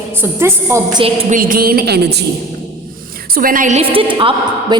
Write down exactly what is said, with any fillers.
So this object will gain energy. So when I lift it up, when